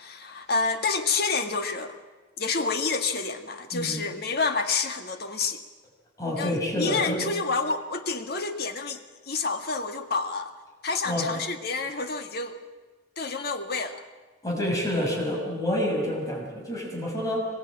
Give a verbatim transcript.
呃，但是缺点就是，也是唯一的缺点吧，就是没办法吃很多东西。哦，对，一个人出去玩，我我顶多就点那么一小份我就饱了，还想尝试别人的时候都已经都已经没有胃了。哦，对，是的，是的，我也有这种感觉，就是怎么说呢？